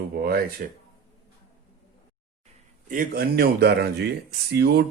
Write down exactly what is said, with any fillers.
વવાય છે. એક અન્ય ઉદાહરણ જોઈએ. સીઓ